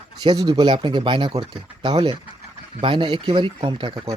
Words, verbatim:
সে যদি বলে আপনাকে বায়না করতে, তাহলে বায়না একেবারেই কম টাকা করে।